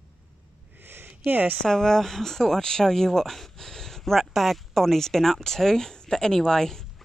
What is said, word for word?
Yeah, so uh, I thought I'd show you what Ratbag Bonnie's been up to. But anyway,